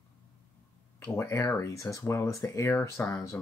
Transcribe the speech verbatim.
or Aries, as well as the air signs